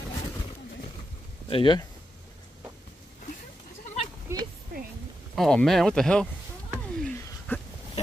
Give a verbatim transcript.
There you go. I don't like this thing. Oh man, what the hell?